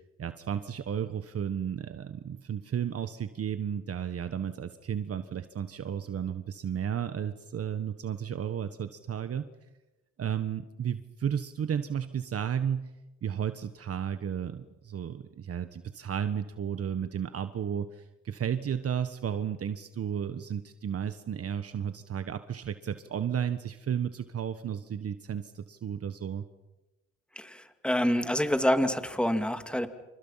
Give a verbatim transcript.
ja, zwanzig Euro für 'n ähm, für 'n Film ausgegeben. Da ja, damals als Kind waren vielleicht zwanzig Euro sogar noch 'n bisschen mehr als, äh, nur zwanzig Euro als heutzutage. Ähm, wie würdest du denn zum Beispiel sagen, wie heutzutage so, ja, die Bezahlmethode mit dem Abo gefällt dir das? Warum denkst du, sind die meisten eher schon heutzutage abgeschreckt, selbst online sich Filme zu kaufen, also die Lizenz dazu oder so? Ähm, also, ich würde sagen, es hat Vor und Nachteile.